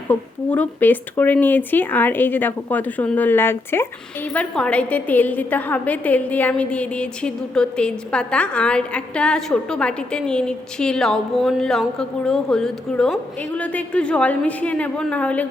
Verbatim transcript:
খুব পুরো পেস্ট করে নিয়েছি আর এই যে দেখো কত সুন্দর লাগছে। এইবার কড়াইতে তেল দিতে হবে। তেল দিয়ে আমি দিয়ে দিয়েছি দুটো তেজপাতা আর একটা ছোট বাটিতে নিয়ে নিচ্ছি লবণ, লঙ্কা গুঁড়ো, হলুদ গুঁড়ো। এগুলোতে একটু জল মিশিয়ে নেব, না হলে